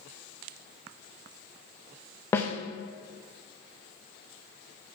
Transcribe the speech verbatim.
(no speech)